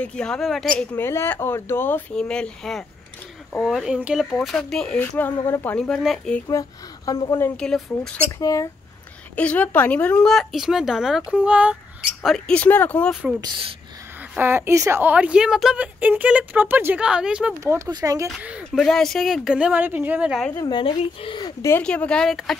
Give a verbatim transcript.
एक यहाँ पे बैठा है, एक मेल है और दो फीमेल हैं और इनके लिए पोट्स रख दिए। एक में हम लोगों ने पानी भरना है, एक में हम लोगों ने इनके लिए फ्रूट्स रखने हैं। इसमें पानी भरूंगा, इसमें दाना रखूँगा और इसमें रखूँगा फ्रूट्स। इस और ये मतलब इनके लिए प्रॉपर जगह आ गई, इसमें बहुत कुछ रहेंगे बजाय ऐसे कि गंदे वाले पिंजरे में रह रहे थे। मैंने भी देर के बगैर एक